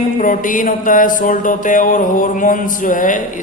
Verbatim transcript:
protein होता है, salt होता है और हॉर्मोन्स जो है